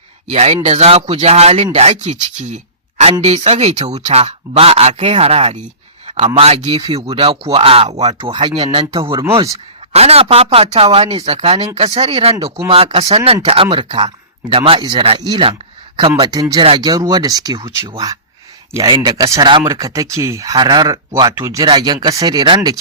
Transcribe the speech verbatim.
yayin da za ku ji halin da ake ciki. An dai tsagaita wuta, ba a kai hare-hare, amma a gefe guda kuwa a wato hanyar nan ta Hormuz ana fafatawa ne tsakanin ƙasar Iran da kuma ƙasar nan ta Amurka da ma Isra'ilan kan batun jiragen ruwa da suke hucewa, yayin da ƙasar Amurka take harar wato jiragen ƙasar Iran da